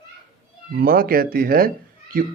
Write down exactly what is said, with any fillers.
माँ कहती है कि